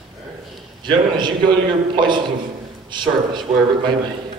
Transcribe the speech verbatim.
Gentlemen, as you go to your places of service, wherever it may be,